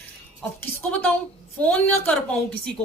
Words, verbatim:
अब किसको बताऊं, फोन ना कर पाऊं किसी को।